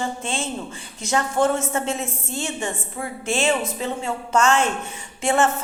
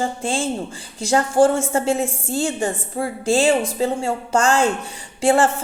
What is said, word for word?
já tenho, que já foram estabelecidas por Deus, pelo meu Pai, pela